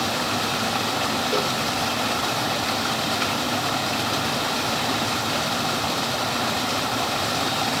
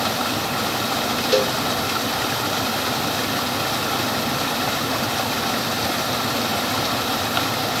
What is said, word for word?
(no speech)